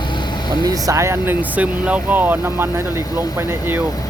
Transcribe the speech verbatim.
มันมีสายอันหนึ่งซึมแล้วก็น้ำมันไฮดรอลิกลงไปในเอว